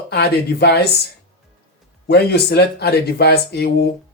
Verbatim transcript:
add a device. When you select add a device, it will